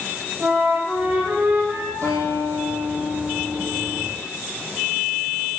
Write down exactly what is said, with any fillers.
(no speech)